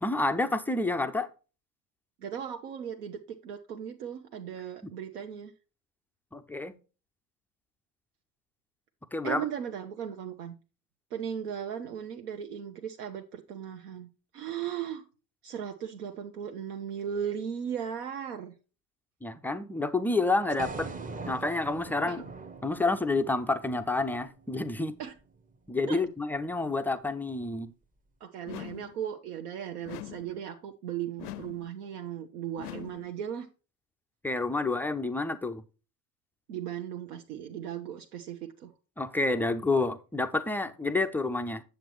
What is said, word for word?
Ah, ada kastil di Jakarta? Gak tau, aku lihat di detik dot com gitu ada beritanya. Oke. Oke, eh berapa? bentar bentar bukan bukan bukan peninggalan unik dari Inggris abad pertengahan. seratus delapan puluh enam miliar. Ya kan, udah aku bilang nggak dapet. Makanya kamu sekarang kamu sekarang sudah ditampar kenyataan ya. Jadi jadi lima M-nya mau buat apa nih? Oke, lima M-nya aku ya udah ya realistis aja deh, aku beli rumahnya yang dua M-an aja lah. Oke, rumah dua M di mana tuh? Di Bandung pasti, di Dago spesifik tuh. Oke, Dago. Dapatnya gede tuh rumahnya.